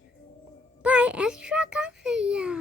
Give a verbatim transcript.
Buy extra coffee, yeah.